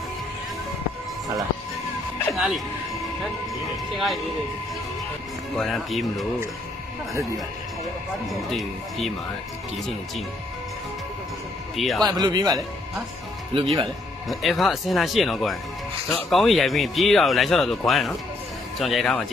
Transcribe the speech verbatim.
好了。去哪里？去哪里？果然比唔到，还是比慢。嗯，对，比慢，比近近。比啊。喂，不如比慢嘞？啊？不如比慢嘞？F 八生产线咯，果然。咁講嘢入邊比到嚟出嚟就關咯，仲有睇下。